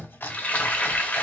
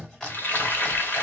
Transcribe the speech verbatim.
(no speech)